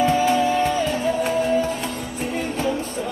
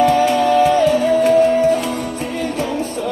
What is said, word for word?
(no speech)